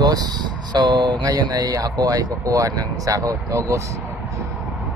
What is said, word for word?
Boss, so ngayon ay ako ay kukuha ng sahod, August.